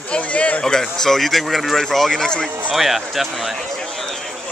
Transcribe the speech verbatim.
Oh, yeah. Okay, so you think we're going to be ready for Augie next week? Oh, yeah, definitely.